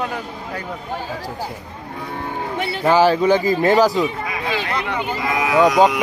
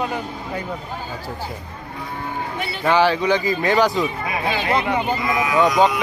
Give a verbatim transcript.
আচ্ছা আচ্ছা, না এগুলা কি মেয়ে বাছুর?